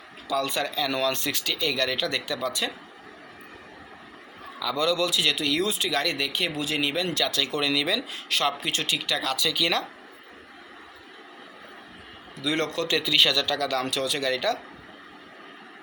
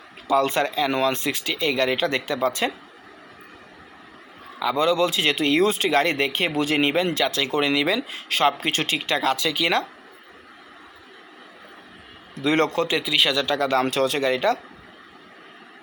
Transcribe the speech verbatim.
Pulsar N one sixty এই গাড়িটা দেখতে পাচ্ছেন। আবারও বলছি, যেহেতু ইউজড গাড়ি দেখে বুঝে নেবেন, যাচাই করে নেবেন সব কিছু ঠিকঠাক আছে কি না। দুই লক্ষ তেত্রিশ হাজার টাকা দাম চলছে গাড়িটা।